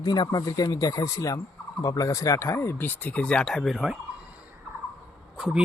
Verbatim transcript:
দিন আপনাদেরকে আমি দেখাইছিলাম বাবলা গাছের আঠা, এই বীজ থেকে যে আঠা বের হয়, খুবই